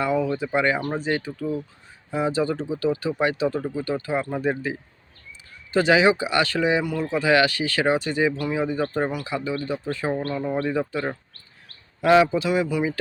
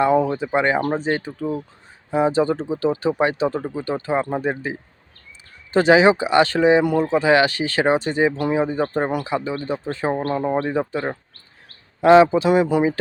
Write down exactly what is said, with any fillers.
নাও হতে পারে। আমরা যেটুকু যতটুকু তথ্য পাই ততটুকু তথ্য আপনাদের দিই। তো যাই হোক, আসলে মূল কথায় আসি, সেটা হচ্ছে যে ভূমি অধিদপ্তর এবং খাদ্য অধিদপ্তর সহ অন্যান্য অধিদপ্তর, প্রথমে ভূমিটা